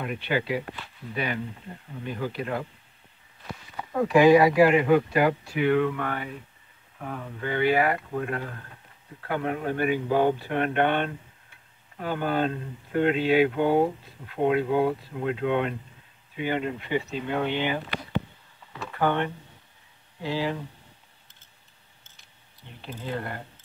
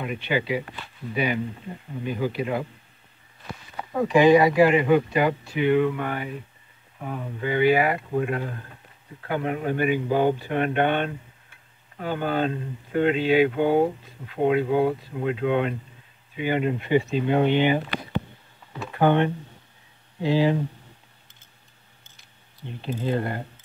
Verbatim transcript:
how to check it. Then let me hook it up. Okay, I got it hooked up to my uh, Variac with a the current limiting bulb turned on. I'm on thirty-eight volts and forty volts, and we're drawing three hundred fifty milliamps of current, and you can hear that.